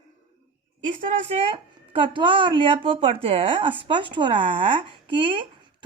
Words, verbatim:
इस तरह से कत्वा और ल्यप पढ़ते हैं, स्पष्ट हो रहा है कि